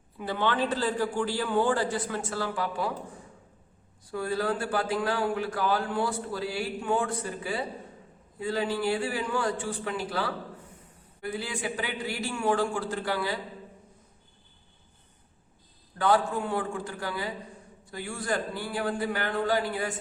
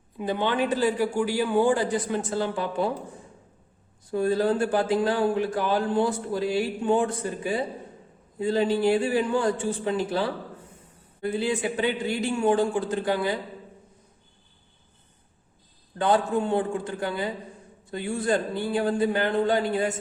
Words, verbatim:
இந்த மானிட்டரில் இருக்கக்கூடிய மோட் அட்ஜஸ்ட்மெண்ட்ஸ் எல்லாம் பார்ப்போம். ஸோ இதில் வந்து பார்த்தீங்கன்னா உங்களுக்கு ஆல்மோஸ்ட் ஒரு எயிட் மோட்ஸ் இருக்குது. இதில் நீங்கள் எது வேணுமோ அதை சூஸ் பண்ணிக்கலாம். இதுலேயே செப்பரேட் ரீடிங் மோடும் கொடுத்துருக்காங்க, டார்க் ரூம் மோட் கொடுத்துருக்காங்க. ஸோ யூசர் நீங்கள் வந்து மேனுவலாக நீங்கள் ஏதாவது